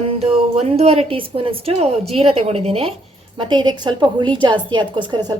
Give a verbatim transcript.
ಒಂದು ಒಂದೂವರೆ ಟೀ ಸ್ಪೂನಷ್ಟು ಜೀರಾ ತಗೊಂಡಿದ್ದೀನಿ. ಮತ್ತು ಇದಕ್ಕೆ ಸ್ವಲ್ಪ ಹುಳಿ ಜಾಸ್ತಿ, ಅದಕ್ಕೋಸ್ಕರ ಸ್ವಲ್ಪ